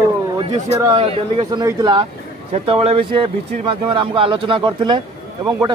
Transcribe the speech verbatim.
OGC delegation होता से भी सी भिची माध्यम आमको आलोचना करते गोटे